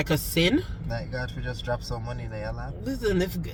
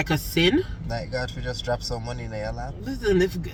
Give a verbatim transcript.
like a sin. Like God should just drop some money in your lap. Listen, if